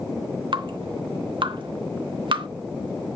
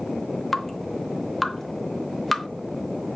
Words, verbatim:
(no speech)